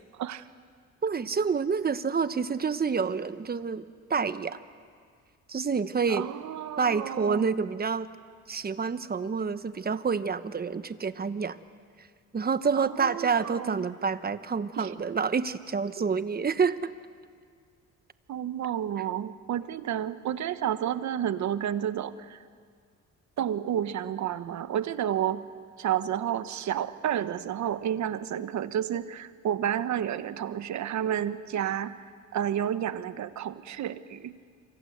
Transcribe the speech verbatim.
对，所以我那个时候其实就是有人就是代养，就是你可以拜托那个比较喜欢虫或者是比较会养的人去给他养，然后最后大家都长得哦，白白胖胖的，然后一起交作业。好猛哦！我记得，我觉得小时候真的很多跟这种动物相关吗？我记得我小时候小二的时候，印象很深刻，就是我班上有一个同学，他们家呃有养那个孔雀鱼，